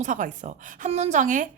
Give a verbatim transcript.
사가 있어. 한 문장에